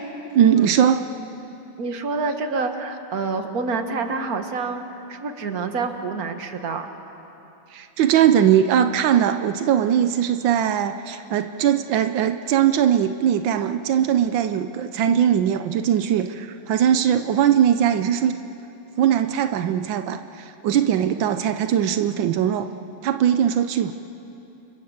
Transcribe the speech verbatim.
嗯，你说。你说的这个呃湖南菜，它好像是不是只能在湖南吃到？是这样子，你要看的。我记得我那一次是在呃浙呃呃江浙那一那一带嘛，江浙那一带有一个餐厅里面，我就进去，好像是我忘记那家也是属于湖南菜馆还是什么菜馆，我就点了一道菜，它就是属于粉蒸肉，它不一定说去